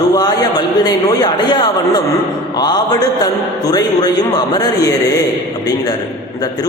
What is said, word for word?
அருவாய வல்வினை நோய் அடையா வண்ணம் ஆவடு தன் துறை உரையும் அமரர் ஏரே அப்படிங்கிறாரு. இந்த திரு